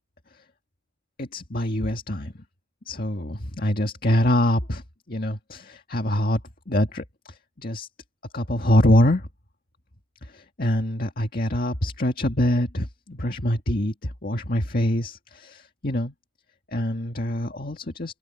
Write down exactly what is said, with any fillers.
It's by U S time. So I just get up, you know, have a hot, uh, dr- just a cup of hot water, and I get up, stretch a bit, brush my teeth, wash my face, you know, and uh, also just